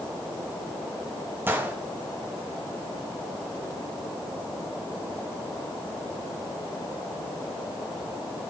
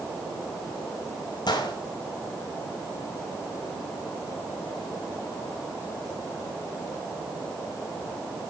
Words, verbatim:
(no speech)